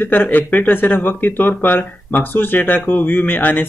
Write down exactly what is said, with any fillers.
इसी तरफ एक पेट ट्रेसर वक्ती तौर पर मखसूस डेटा को व्यू में आने